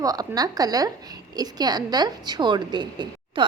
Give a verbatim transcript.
वो अपना कलर इसके अंदर छोड़ दे। तो